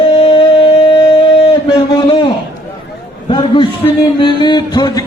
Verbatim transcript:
Benim oğlum, Bergüşbini milli çocuk